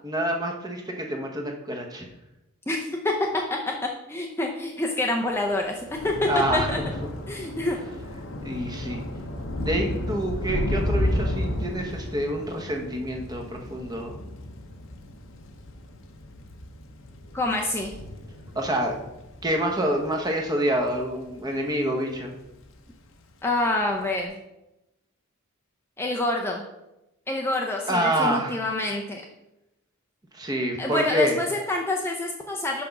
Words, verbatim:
Nada más triste que te mate una cucaracha. Es que eran voladoras. Ah, y sí. De ahí tú, ¿qué, qué otro bicho así tienes este un resentimiento profundo? ¿Cómo así? O sea, ¿qué más, o- más hayas odiado? ¿Algún enemigo, bicho? A ver, el gordo. El gordo, sí, Ah, definitivamente. sí, Eh, Bueno, después de porque tantas veces pasarlo